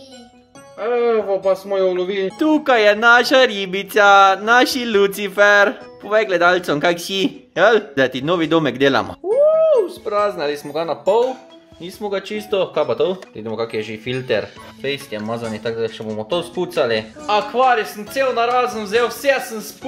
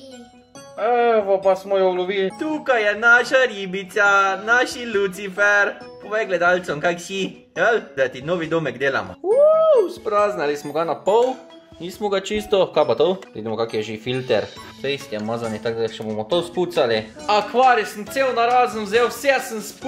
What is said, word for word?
Evo, pa smo jo ulovili. Tukaj je naša ribica, naši Lucifer. Povej gledalcom, kak si, jel? Da ti novi domek delamo. Uuu, spraznali smo ga na pol. Nismo ga čisto, kaj pa to? Vidimo, kak je že filter. Fejst je mazani, tako da še bomo to spucali. Akvarij sem cel narazen vzel, vse sem spucali.